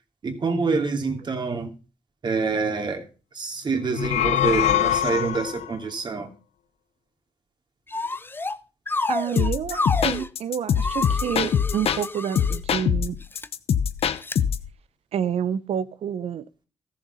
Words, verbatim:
E como eles, então, é, se desenvolveram, né, saíram dessa condição? Ah, eu, eu acho que um pouco da, de, é, um pouco